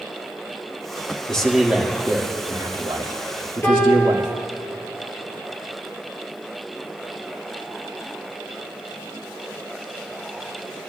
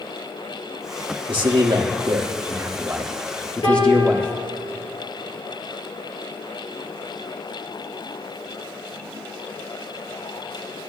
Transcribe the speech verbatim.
The city left here with his dear wife.